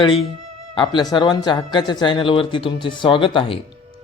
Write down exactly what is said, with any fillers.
आपल्या सर्वांच्या हक्काच्या चॅनलवरती तुमचे स्वागत आहे.